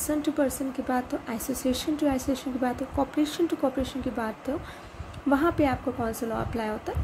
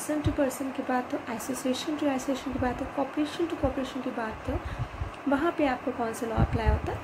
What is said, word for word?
person to person की बात हो, एसोसिएशन टू एसोसिएशन की बात हो, कॉर्पोरेशन टू कॉर्पोरेशन की बात हो, वहाँ पे आपको कौन सा लॉ अप्लाई होता है,